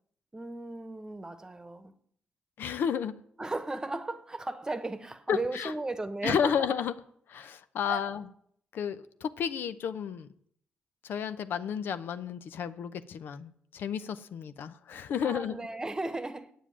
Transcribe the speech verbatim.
음 맞아요. 갑자기 아 매우 심오해졌네요. 아 그 토픽이 좀 저희한테 맞는지 안 맞는지 잘 모르겠지만 재밌었습니다. 아 네.